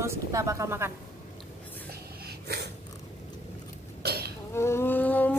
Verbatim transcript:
Terus kita bakal makan.